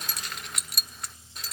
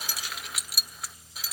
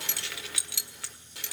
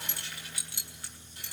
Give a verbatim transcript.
(no speech)